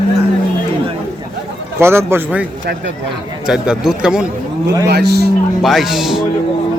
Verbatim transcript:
কয় দাঁত বয়স ভাই? চার দাঁত ভাই। চার দাঁত। দুধ কেমন? দুধ বাইশ। বাইশ।